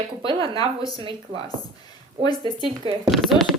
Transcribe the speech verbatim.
Я купила на восьмий клас. Ось де стільки зошитів.